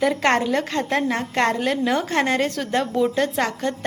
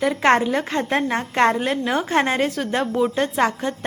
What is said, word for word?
तर कारलं खाताना कारलं न खाणारे सुद्धा बोटं चाखत